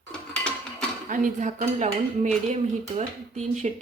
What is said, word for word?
आणि झाकण लावून मीडियम हीटवर तीन शिट्ट्या